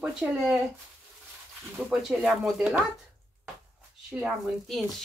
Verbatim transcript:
După ce, le, după ce le-am modelat și le-am întins